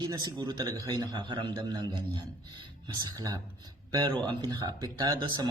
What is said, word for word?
Hindi na siguro talaga kayo nakakaramdam ng ganyan. Masaklap. Pero ang pinaka-apektado sa